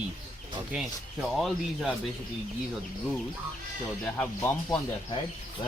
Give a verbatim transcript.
Okay, so all these are basically geese or the goose. So they have bump on their head.